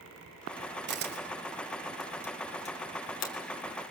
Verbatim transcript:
(no speech)